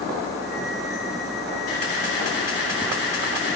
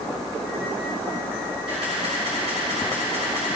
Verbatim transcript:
(no speech)